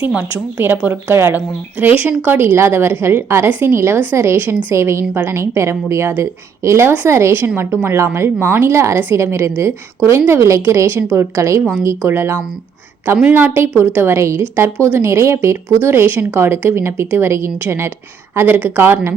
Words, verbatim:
மற்றும் பிற பொருட்கள் அடங்கும். ரேஷன் கார்டு இல்லாதவர்கள் அரசின் இலவச ரேஷன் சேவையின் பலனை பெற முடியாது. இலவச ரேஷன் மட்டுமல்லாமல் மாநில அரசிடமிருந்து குறைந்த விலைக்கு ரேஷன் பொருட்களை வாங்கிக் கொள்ளலாம். தமிழ்நாட்டை பொறுத்தவரையில் தற்போது நிறைய பேர் புது ரேஷன் கார்டுக்கு விண்ணப்பித்து வருகின்றனர். அதற்கு காரணம்